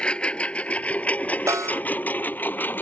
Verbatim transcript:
(no speech)